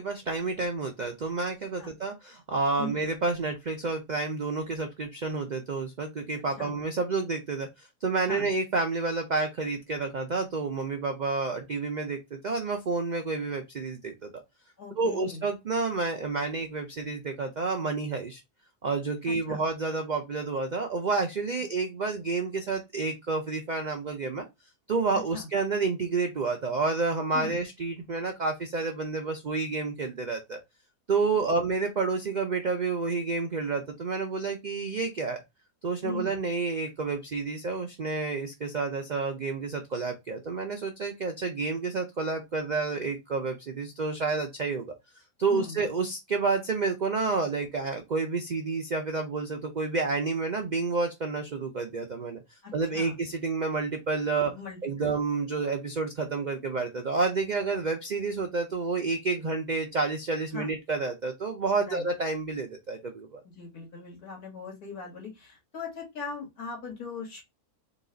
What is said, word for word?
पास time ही time होता है, तो मैं क्या करता हाँ। था अ, हुँ, मेरे पास नेटफ्लिक्स और प्राइम दोनों के सब्सक्रिप्शन होते थे उस वक़्त क्योंकि अच्छा, पापा-मम्मी सब लोग देखते थे। तो मैंने ना हाँ, एक फैमिली वाला पैक खरीद के रखा था, तो मम्मी-पापा टीवी में देखते थे और मैं फ़ोन में कोई भी वेब सीरीज़ देखता था। तो ओके, उस वक़्त ना मैं मैंने एक वेब सीरीज़ देखा था मनी हाइस्ट अ, जो कि अच्छा, बहुत ज़्यादा पॉपुलर हुआ था। वो एक्चुअली एक बार गेम के साथ एक फ्री फायर नाम का गेम है, तो वह अच्छा, उसके अंदर इंटीग्रेट हुआ था और हुँ, हमारे स्ट्रीट में ना काफ़ी सारे बंदे बस वही गेम खेलते रहते हैं। तो अ, मेरे पड़ोसी का बेटा भी वही गेम खेल रहा था, तो मैंने बोला कि ये क्या है? तो उसने बोला हुँ, नहीं एक वेब सीरीज़ है, उसने इसके साथ ऐसा गेम के साथ कोलैब किया है। तो मैंने सोचा कि अच्छा गेम के साथ कोलैब कर रहा है एक वेब सीरीज़ तो शायद अच्छा ही होगा। तो हुँ, उससे उसके बाद से मेरे को ना लाइक अ, कोई भी सीरीज़ या फिर आप बोल सकते हो कोई भी एनीमे ना बिंज वॉच करना शुरू कर दिया था मैंने। मतलब अच्छा, एक ही सिटिंग में मल्टीपल मल्टीपल, एकदम जो एपिसोड्स खत्म करके बैठता था और देखिए अगर वेब सीरीज़ होता है तो वो एक एक घंटे चालीस चालीस हाँ, मिनट का रहता है, तो बहुत राइट। ज़्यादा टाइम भी ले लेता है कभी-कभार। जी, बिल्कुल, बिल्कुल, आपने बहुत सही बात बोली। तो अच्छा क्या आप जो श